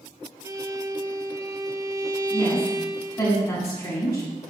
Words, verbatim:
Yes, but isn't that strange?